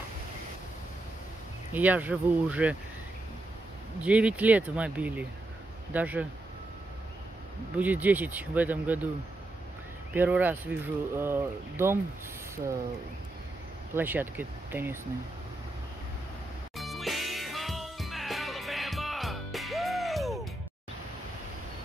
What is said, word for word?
Я живу уже девять лет в Мобиле. Даже будет десять в этом году. Первый раз вижу э, дом с э, площадкой теннисной.